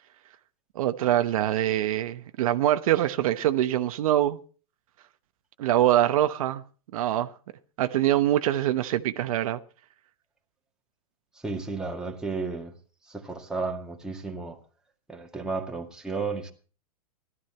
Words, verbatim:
Otra, la de la muerte y resurrección de Jon Snow. La boda roja. No, ha tenido muchas escenas épicas, la verdad. Sí, sí, la verdad que se esforzaban muchísimo en el tema de producción y